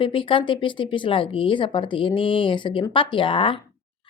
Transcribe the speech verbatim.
Pipihkan tipis-tipis lagi seperti ini, segi empat ya.